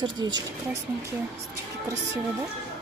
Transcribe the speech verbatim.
Сердечки красненькие, красивые, да?